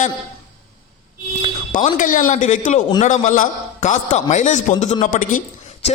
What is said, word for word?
పవన్ కళ్యాణ్ లాంటి వ్యక్తులు ఉండడం వల్ల కాస్త మైలేజ్ పొందుతున్నప్పటికీ